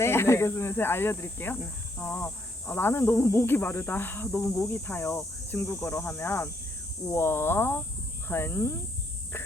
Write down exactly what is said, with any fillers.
네, 네. 알겠습니다. 제가 알려드릴게요. 네. 어, 어, 나는 너무 목이 마르다. 너무 목이 타요. 중국어로 하면 我很